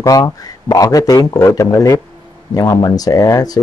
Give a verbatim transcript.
có bỏ cái tiếng của trong cái clip, nhưng mà mình sẽ sử